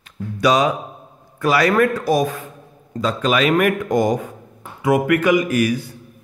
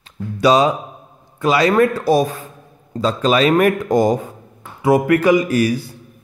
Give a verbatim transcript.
The climate of the climate of tropical is